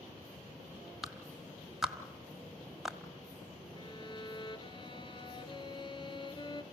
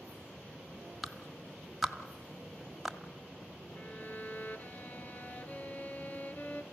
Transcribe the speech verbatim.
(no speech)